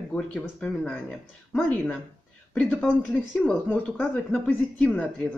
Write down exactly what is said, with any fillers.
горькие воспоминания. Малина. При дополнительных символах может указывать на позитивный отрезок